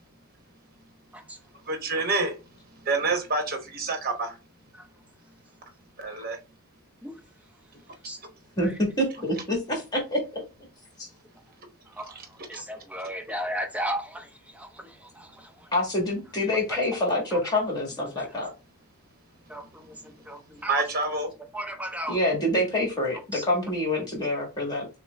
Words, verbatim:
to train the next batch of Issa Kaba. Ah, so do, do they pay for like your travel and stuff like that? My travel? Yeah, did they pay for it? The company you went to go represent?